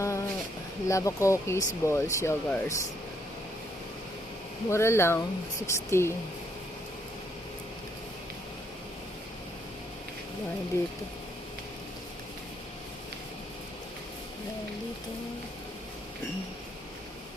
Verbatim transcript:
Uh, lava cookies, balls, yogurts. Mura lang, sixty. Dahil dito. Dahil dito.